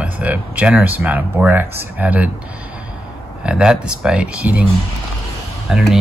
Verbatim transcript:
with a generous amount of borax added, and that despite heating underneath